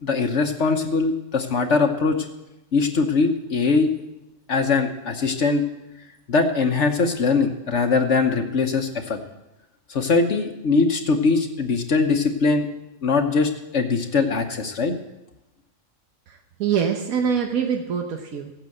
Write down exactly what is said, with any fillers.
The irresponsible, the smarter approach is to treat A I as an assistant that enhances learning rather than replaces effort. Society needs to teach digital discipline, not just a digital access, right? Yes, and I agree with both of you.